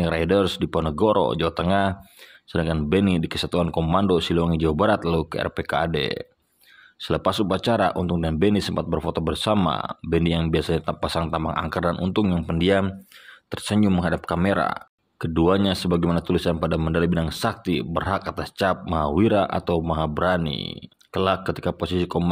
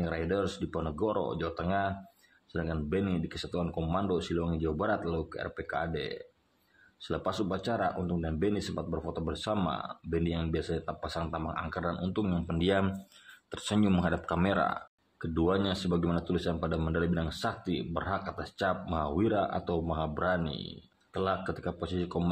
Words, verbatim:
Riders di Ponegoro, Jawa Tengah, sedangkan Benny di Kesatuan Komando Siliwangi, Jawa Barat, lalu ke R P K A D. Selepas upacara, Untung dan Benny sempat berfoto bersama. Benny yang biasanya pasang tampang angker dan Untung yang pendiam tersenyum menghadap kamera. Keduanya sebagaimana tulisan pada medali bintang sakti berhak atas cap Mahawira atau Mahabrani. Kelak ketika posisi komando